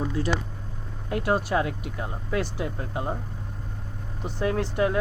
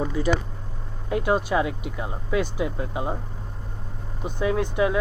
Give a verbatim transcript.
দুইটা, এইটা হচ্ছে আরেকটি কালার, পেস্ট টাইপের কালার। তো সেম স্টাইলে